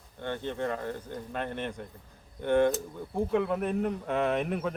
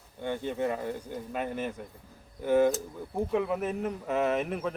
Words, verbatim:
பூக்கள் வந்து இன்னும் இன்னும் கொஞ்சம்